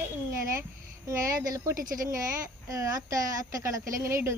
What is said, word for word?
ഇങ്ങനെ ഇങ്ങനെ ഇതിൽ പൊട്ടിച്ചിട്ട് ഇങ്ങനെ അത്ത അത്തക്കളത്തിൽ ഇങ്ങനെ ഇടും.